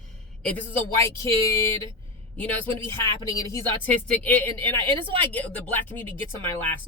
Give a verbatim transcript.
If this was a white kid, you know, it's going to be happening, and he's autistic. And, and, and, I, and this is why I get, the black community gets on my last